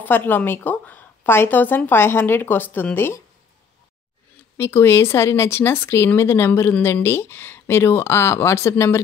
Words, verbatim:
ఆఫర్లో మీకు five thousand five హండ్రెడ్కి వస్తుంది. మీకు ఏ సారీ నచ్చినా స్క్రీన్ మీద నెంబర్ ఉందండి, మీరు ఆ వాట్సాప్ నెంబర్